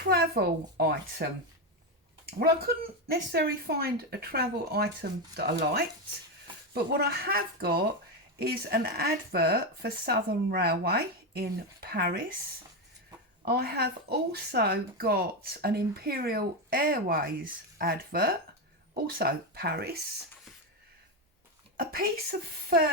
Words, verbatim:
travel item. Well, I couldn't necessarily find a travel item that I liked, but what I have got is an advert for Southern Railway in Paris. I have also got an Imperial Airways advert, also Paris. A piece of fur